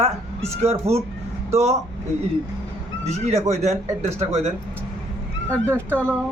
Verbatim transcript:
Square foot. তো এটা কই দেন, অ্যাড্রেসটা কই দেন। অ্যাড্রেসটা হলো